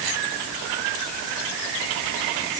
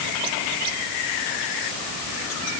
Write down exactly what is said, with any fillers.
(no speech)